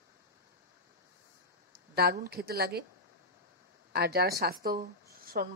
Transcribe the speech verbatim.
দারুণ খেতে লাগে। আর যারা স্বাস্থ্য